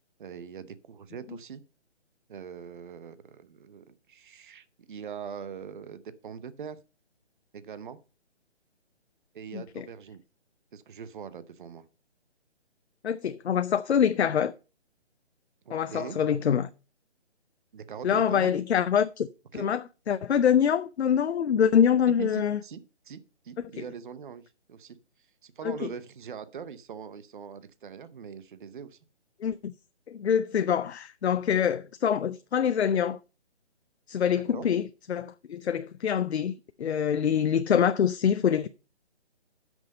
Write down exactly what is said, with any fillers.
Euh, Il y a des courgettes aussi. Euh, il y a euh, des pommes de terre également. Et il y a de OK. l'aubergine. C'est ce que je vois là devant moi. OK. On va sortir les carottes. On va OK. sortir les tomates. Des carottes et Là, des on va les tomates. carottes, OK. tomates. T'as pas d'oignons? Non, non, d'oignons dans Si, si, si, le. si, si, si. Il y a OK. les oignons, oui, aussi. C'est pas dans le OK. réfrigérateur, ils sont, ils sont à l'extérieur, mais je les ai aussi. Good, c'est bon. Donc, euh, so- tu prends les oignons, tu vas les D'accord? couper, tu vas, couper- tu vas les couper en dés. Euh, les, les tomates aussi, il faut les